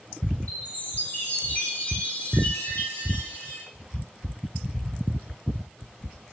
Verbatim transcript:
(no speech)